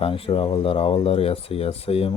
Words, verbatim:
constable havildar havildar SI SI ఏమో